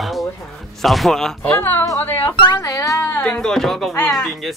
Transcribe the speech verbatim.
好好聽。手啊！好 Hello， 我哋又翻嚟啦。經過咗一個換電嘅